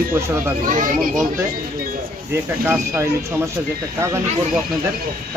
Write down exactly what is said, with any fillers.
পয়সাটা দাবি, যেমন বলতে যে একটা কাজ, শারীরিক সমস্যা, যে একটা কাজ আমি করবো আপনাদের